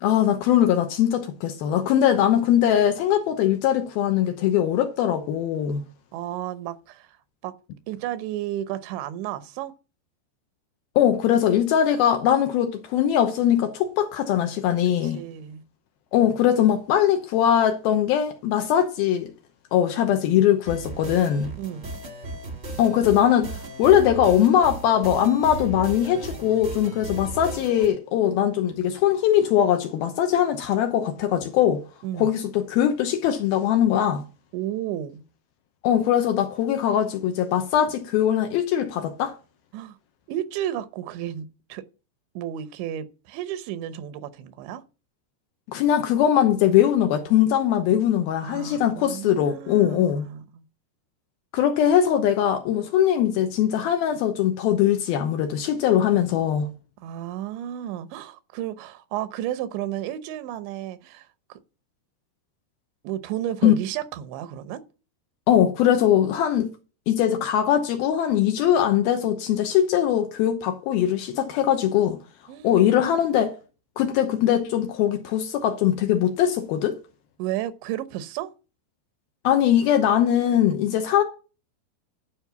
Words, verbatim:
아, 나 그러니까 나 진짜 좋겠어. 나 근데 나는 근데 생각보다 일자리 구하는 게 되게 어렵더라고. 아, 막, 막 일자리가 잘 안 나왔어? 어, 그래서 일자리가 나는 그리고 또 돈이 없으니까 촉박하잖아, 시간이. 그치. 어, 그래서 막 빨리 구했던 게 마사지 어, 샵에서 일을 구했었거든. 응. 어, 그래서 나는 원래 내가 엄마 아빠 뭐 안마도 많이 해주고 좀 그래서 마사지 어, 난 좀 되게 손 힘이 좋아가지고 마사지 하면 잘할 것 같아가지고 응. 거기서 또 교육도 시켜준다고 하는 거야. 오. 어, 그래서 나 거기 가가지고 이제 마사지 교육을 한 일주일 받았다? 일주일 갖고 그게 돼- 뭐 이렇게 해줄 수 있는 정도가 된 거야? 그냥 그것만 이제 외우는 거야. 동작만 외우는 거야. 한 시간 코스로. 어, 어. 아, 그렇게 해서 내가 어, 손님 이제 진짜 하면서 좀 더 늘지, 아무래도 실제로 하면서. 아, 그, 아, 그래서 그러면 일주일 만에 그, 뭐 돈을 벌기 음, 시작한 거야, 그러면? 어, 그래서 한, 이제 가가지고 한 이 주 안 돼서 진짜 실제로 교육받고 일을 시작해가지고, 어, 일을 하는데, 그때 근데 좀 거기 보스가 좀 되게 못됐었거든? 왜 괴롭혔어? 아니, 이게 나는 이제